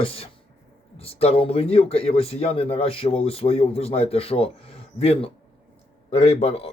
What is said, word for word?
Старомлинівка, і росіяни наращували свою, ви знаєте, що він, риба